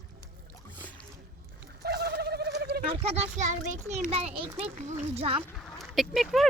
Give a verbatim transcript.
Arkadaşlar bekleyin, ben ekmek bulacağım. Ekmek var